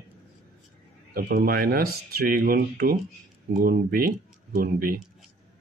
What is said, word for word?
তারপর minus three গুণ two গুণ বি গুণ বি